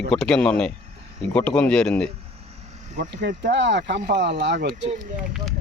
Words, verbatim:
గుట్ట కింద ఉన్నాయి, ఈ గుట్ట కింద చేరింది. గుట్టకైతే కంప లాగొచ్చు.